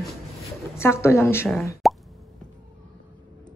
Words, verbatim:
Sakto lang siya.